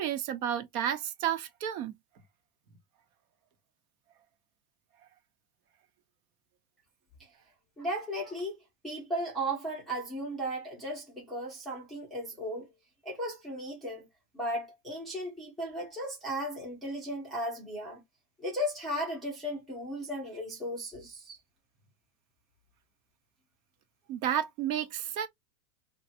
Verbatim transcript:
curious about that stuff too. Definitely, people often assume that just because something is old, it was primitive, but ancient people were just as intelligent as we are. They just had a different tools and resources. That makes sense.